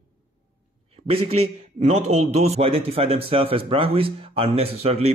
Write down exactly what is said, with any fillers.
Basically, not all those who identify themselves as Brahvis are necessarily